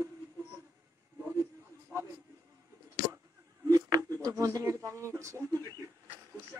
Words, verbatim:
তো বন্ধুরা এটা জানিয়ে নিচ্ছি।